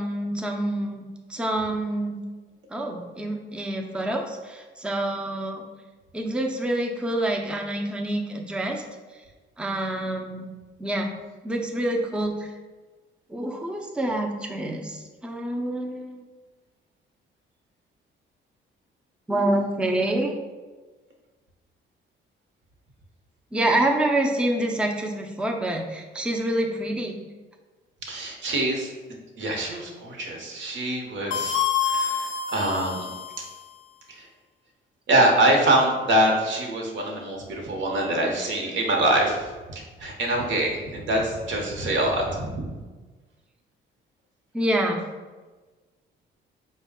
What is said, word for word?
some some oh in, in photos. So it looks really cool, like an iconic dress. Um, yeah, looks really cool. Who- Who's the actress? Um, well, okay. Yeah, I have never seen this actress before, but she's really pretty. yeah, I found that she was one of the most beautiful women that I've seen in my life, and I'm gay, and that's just to say a lot. Yeah.